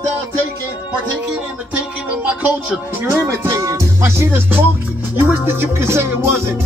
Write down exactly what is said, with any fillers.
Style taking, partaking, imitating of my culture. You're imitating. My shit is funky. You wish that you could say it wasn't.